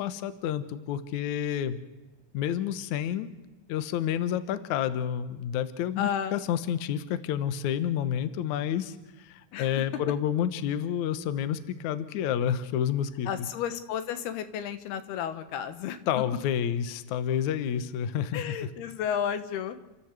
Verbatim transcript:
passar tanto, porque mesmo sem, eu sou menos atacado. Deve ter alguma Hã. explicação científica que eu não sei no momento, mas, eh, por algum motivo eu sou menos picado que ela pelos A mosquitos. sua esposa é seu repelente natural, no caso. Talvez, talvez é isso. Isso é ótimo.